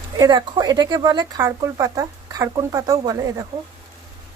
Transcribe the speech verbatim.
এ দেখো এটাকে বলে খারকুল পাতা, খারকুন পাতাও বলে। এ দেখো